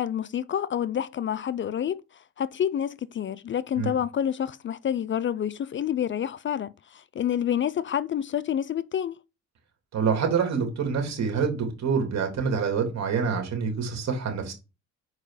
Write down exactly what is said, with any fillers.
الموسيقى أو الضحك مع حد قريب هتفيد ناس كتير، لكن طبعا إمم. كل شخص محتاج يجرب ويشوف ايه اللي بيريحه فعلا، لأن اللي بيناسب حد مش شرط يناسب التاني. طب لو حد راح لدكتور نفسي، هل الدكتور بيعتمد على أدوات معينة عشان يقيس الصحة النفسية